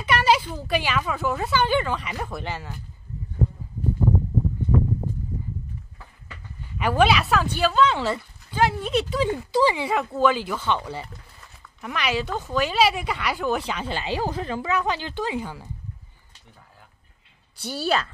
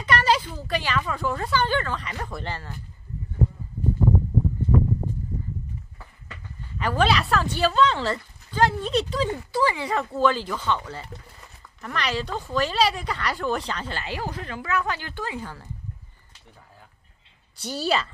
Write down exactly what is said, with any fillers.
刚才说跟杨凤说，我说上月怎么还没回来呢？哎，我俩上街忘了，这你给炖炖上锅里就好了。哎妈呀，都回来的干啥时候？我想起来，哎呦，我说怎么不让换就炖上呢？吃啥呀？鸡呀、啊。